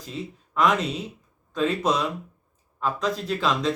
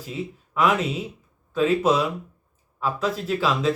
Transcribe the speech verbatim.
आणि तरी पण आत्ताची जे कांद्याची